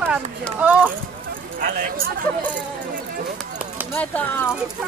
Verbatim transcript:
bardzo. O! Alex. Meta.